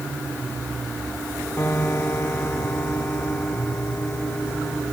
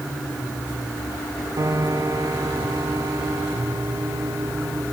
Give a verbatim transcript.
(no speech)